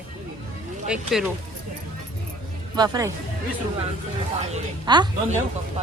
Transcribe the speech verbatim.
एक पेरू बापरे. वीस रुपये हा.